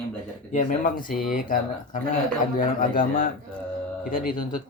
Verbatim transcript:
belajar ke ya memang sih karena karena ada dalam agama kita dituntut